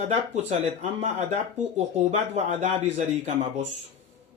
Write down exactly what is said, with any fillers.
Adab ku tsalet amma adab pu uqubat wa adabi zari kama bos.